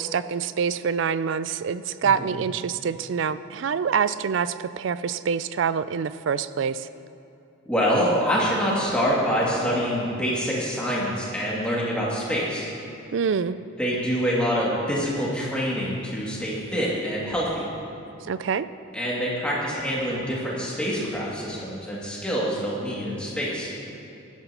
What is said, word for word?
stuck in space for nine months, it's got me interested to know, how do astronauts prepare for space travel in the first place? Well, astronauts start by studying basic science and learning about space. Hmm, They do a lot of physical training to stay fit and healthy, okay. and they practice handling different spacecraft systems and skills they'll need in space.